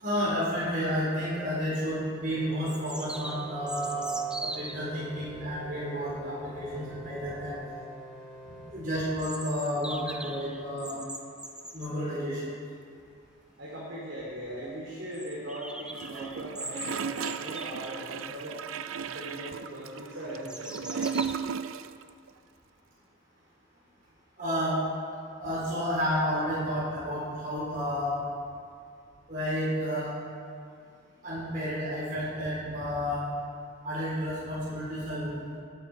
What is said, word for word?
Uh, definitely, I think uh, there should be more focus on uh, critical thinking and real world applications rather than just work uh, work memori- uh, memorization. I completely agree. I wish uh, they taught kids about uh, fundamental uh, art, emotional intelligence, uh, future as life skills. Uh, also, I have always thought about how uh, very uh, unpaired I felt that uh, adult responsibilities are